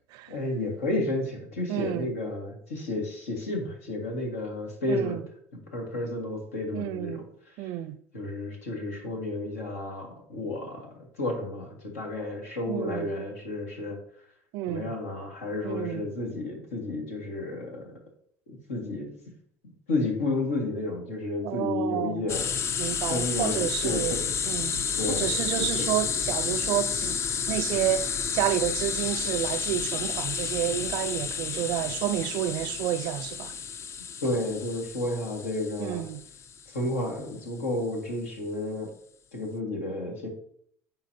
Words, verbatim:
哎，也可以申请，就写那嗯。个就写写信嘛，写个那个 statement，嗯。就 per personal statement 那嗯，种，嗯。就是就是说明一下我做什么，就大概收入来嗯。源是是怎么嗯。样啊，还是说嗯。是自己自己就是自己自自己雇佣自己那种，就是自己有一哦，点明白。或者生意上的是智慧，嗯，或者是就是对。说，假如说那些家里的资金是来自于存款，这些应该也可以就在说明书里面说一下，是吧？对，就是说一下这个嗯。存款足够支持这个自己的兴